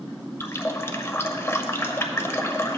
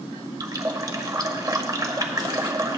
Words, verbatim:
(no speech)